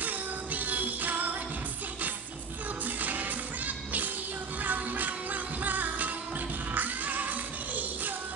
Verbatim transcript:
(no speech)